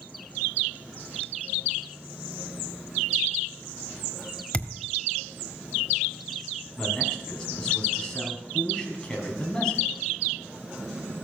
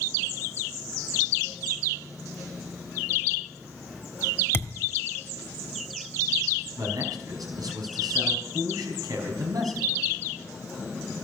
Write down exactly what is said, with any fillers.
Her next business was to sell who should carry the message.